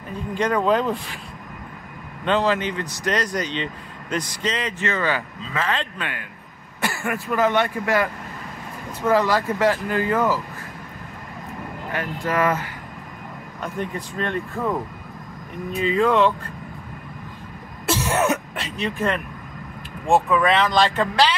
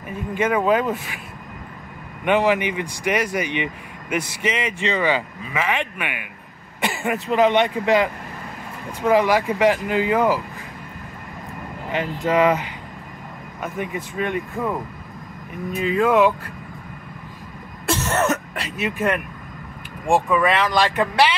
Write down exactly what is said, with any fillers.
And you can get away with it. No one even stares at you. They're scared you're a madman. That's what I like about, that's what I like about New York. And uh, I think it's really cool. In New York, you can walk around like a madman.